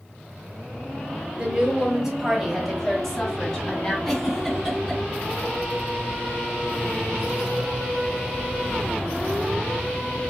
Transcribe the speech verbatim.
The New Woman's Party had declared suffrage unnatural.